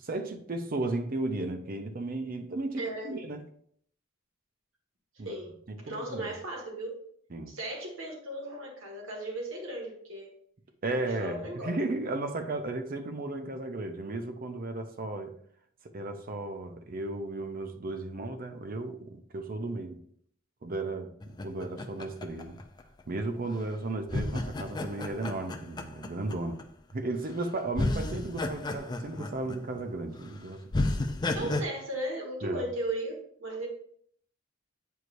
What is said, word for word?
Sete pessoas, em teoria, né? Porque ele também, ele também tinha que É, comer, né? Sim. Tinha que Nossa, não é comer. fácil, viu? Sim. Sete pessoas numa casa. A casa devia ser grande, porque é um É, negócio. a nossa casa, a gente sempre morou em casa grande, mesmo quando era só, era só eu e os meus dois irmãos, né? Eu, que eu sou do meio, quando era, quando era só nós três, né? Mesmo quando era só nós três, nossa casa também era enorme, também, é grandona. Eles, sempre- meus, pais, ó, meus pais sempre gostaram de casa, sempre gostavam de casa grande. Eles gostam. Tá certo, né? É muito boa em de- teoria, mas